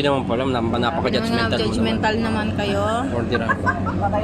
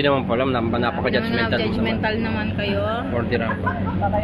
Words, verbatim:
Hindi naman po alam, napaka-judgmental mo naman. Judgmental naman kayo. Orderan.